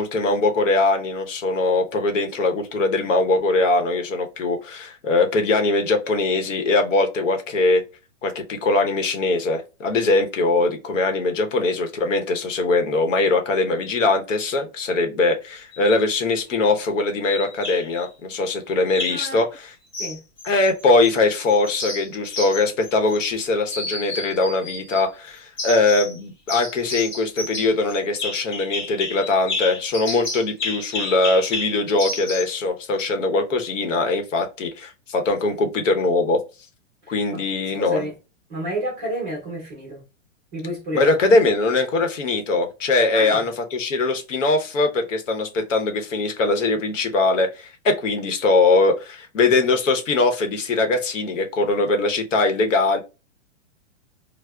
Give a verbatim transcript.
molto i manhwa coreani, non sono proprio dentro la cultura del manhwa coreano, io sono più eh, per gli anime giapponesi e a volte qualche, qualche piccolo anime cinese. Ad esempio, di- come anime giapponese, ultimamente sto seguendo My Hero Academia Vigilantes, che sarebbe eh, la versione spin-off, quella di My Hero Academia, non so se tu l'hai mai Ah, visto. sì. E poi Fire Force, che è giusto, che aspettavo che uscisse la stagione tre da una vita. Eh, anche se in questo periodo non è che sta uscendo niente di eclatante, sono molto di più sul- sui videogiochi adesso, sta uscendo qualcosina e infatti ho fatto anche un computer nuovo, Ma quindi no. scusami, ma My Hero Academia come è finito? Mi puoi Mario spoilerare? Academia non è ancora finito, cioè eh, Ah, hanno fatto uscire lo spin-off perché stanno aspettando che finisca la serie principale e quindi sto vedendo sto spin-off di sti ragazzini che corrono per la città illegali